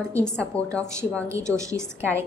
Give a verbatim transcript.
in support of Shivangi Joshi's character.